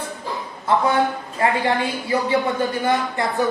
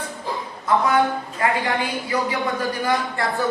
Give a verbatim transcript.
आपण त्या ठिकाणी योग्य पद्धतीनं त्याचं